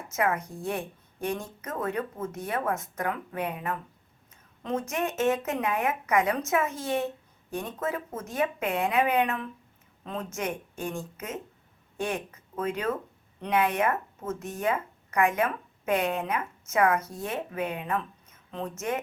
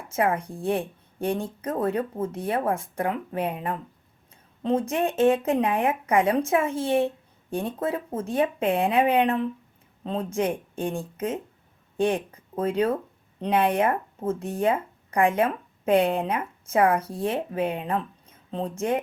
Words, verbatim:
चाहिए, എനിക്ക് ഒരു പുതിയ വസ്ത്രം വേണം. മുझे एक नया कलम चाहिए, എനിക്കൊരു പുതിയ പേന വേണം. മുझे എനിക്ക്, एक ഒരു, നയ പുതിയ, കലം പേന, चाहिए വേണം. മുझे